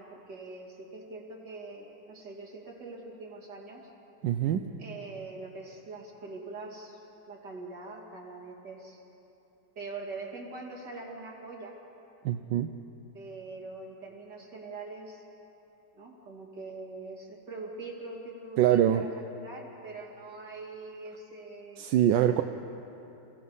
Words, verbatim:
porque sí que es cierto que, no sé, yo siento que en los últimos años Ujú. eh, lo que es las películas, la calidad cada vez es peor. De vez en cuando sale alguna joya, Ujú. pero en términos generales, ¿no? Como que es producir, producir, producir Claro, para facturar, pero no hay ese, sí, a ver, cu-